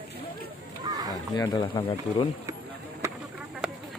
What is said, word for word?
Nah, ini adalah tangga turun.